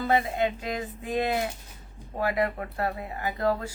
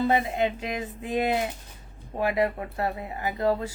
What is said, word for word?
Number address দিয়ে order করতে হবে। আগে অবশ্যই